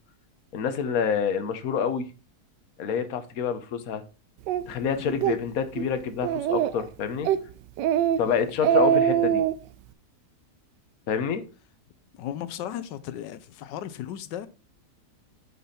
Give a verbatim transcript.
الناس ال- المشهورة قوي، اللي هي بتعرف تجيبها بفلوسها، تخليها تشارك بايفنتات كبيرة تجيب لها فلوس اكتر، فاهمني؟ فبقت شاطرة قوي في الحتة دي، فاهمني؟ هم بصراحة شاطر في حوار الفلوس ده.